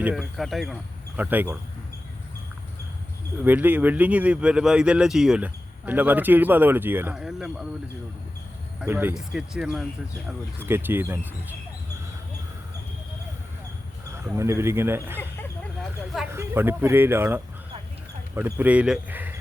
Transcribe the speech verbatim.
കട്ടായിക്കോണം കട്ടായിക്കോണം welding welding ഇത് ഇതെല്ലാം ചെയ്യുമല്ലേ എല്ലാം വരച്ച് കഴിയുമ്പോൾ അതുപോലെ ചെയ്യുമല്ലോ എല്ലാം അതുപോലെ ചെയ്ത് കൊടുക്കും വെൽഡിങ് സ്കെച്ച് ചെയ്യുന്നതനുസരിച്ച് അതുപോലെ സ്കെച്ച് ചെയ്യുന്നതനുസരിച്ച് അങ്ങനെ ഇവരിങ്ങനെ പണിപ്പുരയിലാണ് പണിപ്പുരയിൽ